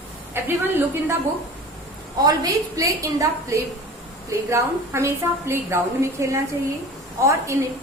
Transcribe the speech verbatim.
Everyone look in the book. Always play in the play playground. हमेशा playground में खेलना चाहिए और इन